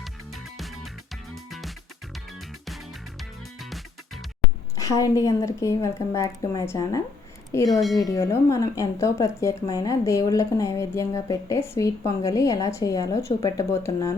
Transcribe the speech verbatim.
Hi అండి, అందరికీ welcome back to my channel. ఈరోజు వీడియోలో మనం ఎంతో ప్రత్యేకమైన దేవుళ్ళకు నైవేద్యంగా పెట్టే స్వీట్ పొంగలి ఎలా చేయాలో చూపెట్టబోతున్నాను.